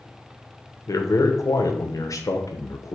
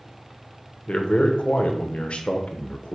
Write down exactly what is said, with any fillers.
They are very quiet when they are stalking their quarry.